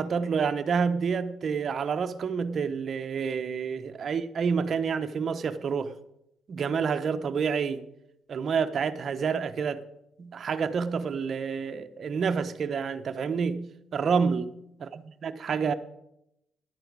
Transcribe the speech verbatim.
خطط له يعني دهب ديت على راس قمة ال- اي اي مكان يعني في مصيف تروح. جمالها غير طبيعي. المية بتاعتها زرقاء كده، حاجة تخطف ال- النفس كده، يعني انت فاهمني. الرمل الرمل هناك حاجة.